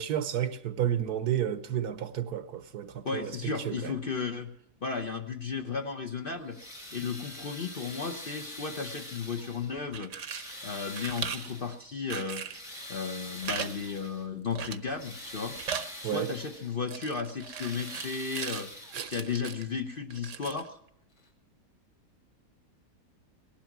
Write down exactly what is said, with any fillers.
sûr, c'est vrai que tu peux pas lui demander euh, tout et n'importe quoi, quoi. Faut être un peu Ouais, c'est sûr. respectueux Il quand faut même. que, voilà, il y a un budget vraiment raisonnable. Et le compromis, pour moi, c'est soit tu achètes une voiture neuve, euh, mais en contrepartie, euh, euh, bah, elle est euh, d'entrée de gamme, tu vois. Soit tu Ouais. achètes une voiture assez kilométrée, euh, qui a déjà du vécu de l'histoire.